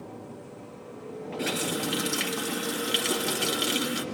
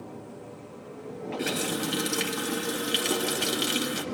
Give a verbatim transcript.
(no speech)